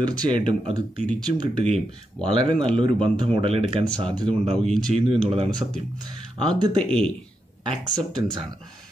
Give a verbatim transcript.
തീർച്ചയായിട്ടും അത് തിരിച്ചും കിട്ടുകയും വളരെ നല്ലൊരു ബന്ധം ഉടലെടുക്കാൻ സാധ്യത ഉണ്ടാവുകയും ചെയ്യുന്നു എന്നുള്ളതാണ് സത്യം. ആദ്യത്തെ എ ആക്സെപ്റ്റൻസ് ആണ്.